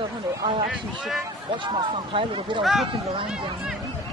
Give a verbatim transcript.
I actually should watch my son play a little bit. I was whipping Lorraine down there.